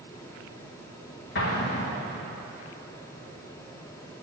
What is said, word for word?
(no speech)